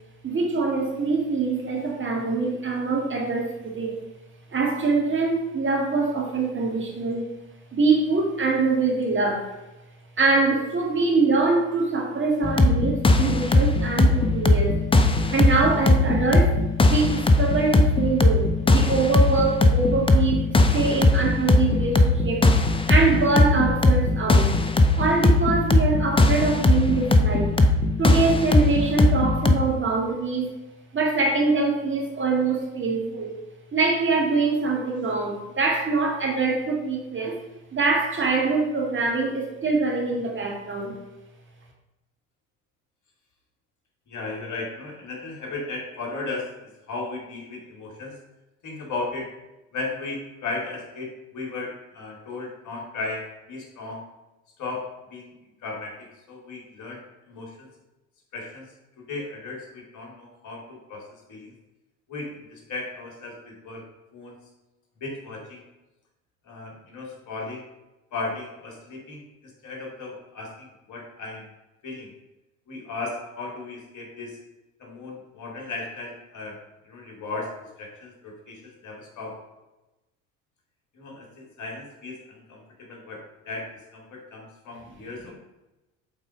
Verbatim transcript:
which honestly feels like a pandemic among adults today. As children, love was often conditional. Be good and you will be loved. And so we learn to suppress our needs, emotions, and opinions. And now, as adults, we struggle to say no. We overwork, overfeed, stay in unhealthy relationships, and burn ourselves out. All because we are afraid of being disliked. Today's generation talks about boundaries, but setting them feels almost painful. Like we are doing something wrong. That's not adulthood weakness, that's childhood programming is still running in the background. Yeah, you're right. You know, another habit that followed us is how we deal with emotions. Think about it. When we cried as kid, we were uh, told, "Don't cry, be strong, stop being dramatic." So we learned emotions expressions. Today, adults, we don't know how to process feelings. We distract ourselves with work, phones, binge watching, uh, you know, scrolling, partying, or sleeping instead of the asking what I am feeling. We ask, how do we escape this? The moon, modern lifestyle, uh, you know, rewards, distractions, notifications never stop. You know, uh, si- silence feels uncomfortable, but that discomfort comes from years of